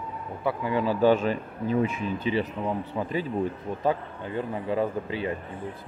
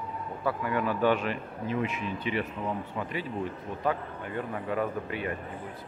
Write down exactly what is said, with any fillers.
Вот так, наверное, даже не очень интересно вам смотреть будет. Вот так, наверное, гораздо приятнее будет.